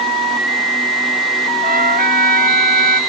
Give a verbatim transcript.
(no speech)